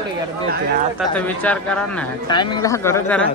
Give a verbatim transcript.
आता तर विचार करा ना टायमिंगला खरं करा.